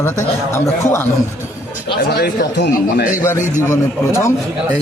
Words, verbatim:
আমরা খুব আনন্দিত। এবারে প্রথম মানে এইবারই জীবনে প্রথম